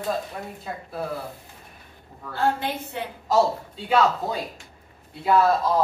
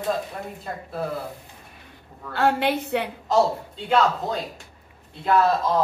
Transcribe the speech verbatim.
The, let me check the... Uh, Mason. Oh, you got a point. You got, uh...